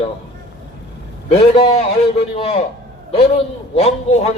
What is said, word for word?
내가 알거니와 너는 완고하니